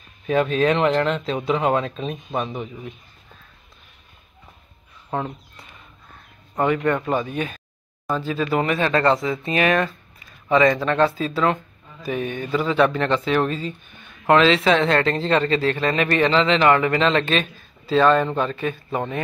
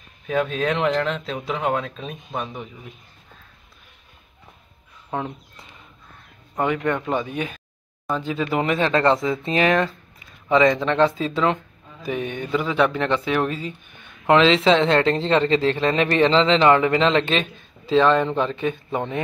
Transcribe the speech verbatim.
फिर फेयर आ जाना तो उधर हवा निकलनी बंद हो जाएगी। हम आ भी पैप ला दिए। हाँ जी, तो दोनों साइडा कस दित्तियां आ, अरेंज ना कसती इधरों तो इधरों तो चाबी ना कसे हो गई थी। हम ये सैटिंग जी करके देख लें भी इन्हां दे नाल भी ना लगे तो आ इनू करके लाने।